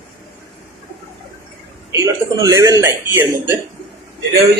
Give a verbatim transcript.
এইবার তো কোনো লেভেল নাই কি এর মধ্যে, এটা ওই